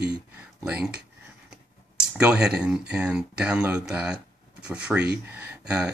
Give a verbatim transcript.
P link. Go ahead and, and download that for free. Uh,